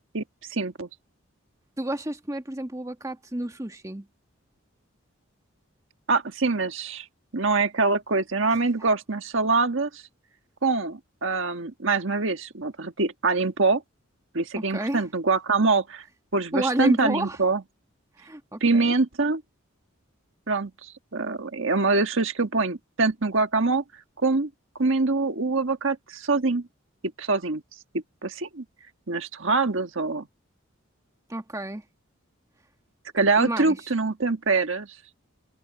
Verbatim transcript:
Tipo, simples. Tu gostas de comer, por exemplo, o abacate no sushi? Ah, sim, mas não é aquela coisa. Eu normalmente gosto nas saladas com, ahm, mais uma vez, volto a repetir, alho em pó. Por isso é que é Ok. importante no guacamole pôres O alho em bastante alho pó? em pó, Ok. pimenta, pronto. ah, é uma das coisas que eu ponho tanto no guacamole como comendo o, o abacate sozinho. Tipo, sozinho. Tipo assim, nas torradas ou... Ok. Se calhar E é o truque, tu mais? não o temperas.